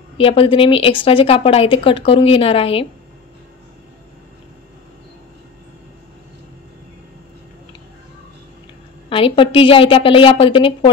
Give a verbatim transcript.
या पद्धतीने मी एक्स्ट्रा जे कापड आहे ते कट करून घेणार आहे। आणि पट्टी जी आहे ती आपल्याला या पद्धतीने